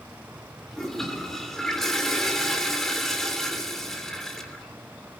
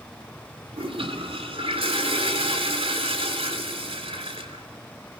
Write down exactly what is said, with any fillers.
(no speech)